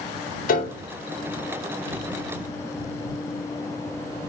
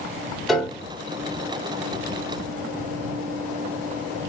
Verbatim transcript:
(no speech)